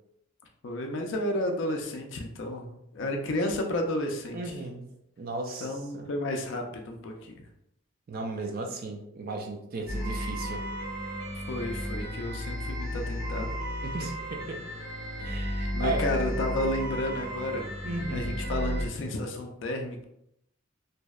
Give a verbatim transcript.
Foi, mas eu era adolescente, então. Eu era criança para adolescente. Uhum. Então Nossa. foi mais rápido um pouquinho. Não, mesmo assim, imagino que tenha sido difícil. Foi, foi, que eu sempre fui muito atentado. Mas, cara, eu É. tava lembrando agora, a Uhum. gente falando de sensação térmica.